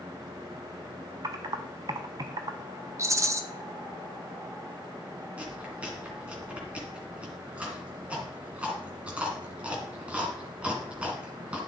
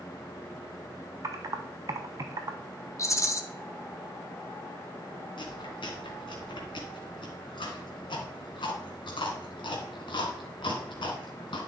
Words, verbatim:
(no speech)